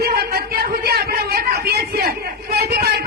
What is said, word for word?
અત્યાર સુધી આપણે વોટ આપીએ છીએ.